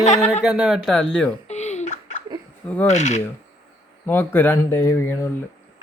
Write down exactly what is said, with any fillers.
നിനക്ക് തന്നെ വെട്ടാ അല്ലയോ സുഖമല്ലയോ നോക്ക് രണ്ടേ വീണുള്ളു